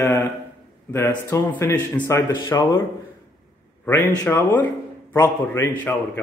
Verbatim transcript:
Uh, the stone finish inside the shower, rain shower, proper rain shower, guys.